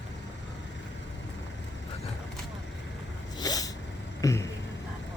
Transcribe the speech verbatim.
(no speech)